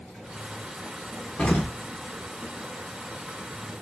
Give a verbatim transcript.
(no speech)